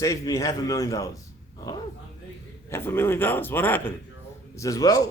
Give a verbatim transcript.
saved me half a million dollars. Oh, half a million dollars? What happened? He says, well,